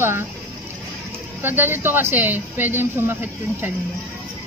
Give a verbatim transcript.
Pag ganito kasi, pwedeng sumakit yung tiyan mo.